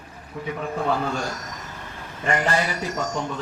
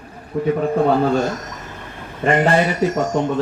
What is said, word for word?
കുറ്റിപ്പുറത്ത് വന്നത് രണ്ടായിരത്തി പത്തൊമ്പത്